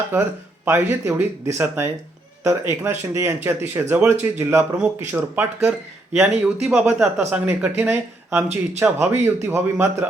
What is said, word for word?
ताकद पाहिजे तेवढी दिसत नाही। तर एकनाथ शिंदे यांचे अतिशय जवळचे जिल्हा प्रमुख किशोर पाटकर यांनी युतीबाबत आता सांगणे कठीण आहे, आमची इच्छा व्हावी युती व्हावी, मात्र